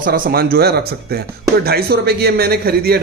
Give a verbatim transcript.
सारा सामान जो है रख सकते हैं। तो ढाई सौ रुपए की मैंने खरीदी है